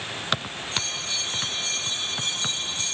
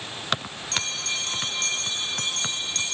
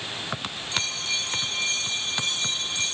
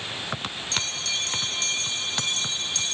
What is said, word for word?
(no speech)